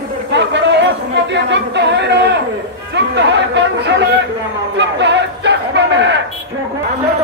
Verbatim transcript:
যুক্ত হয় না, যুক্ত হয় কনসলে, যুক্ত হয় চশমা।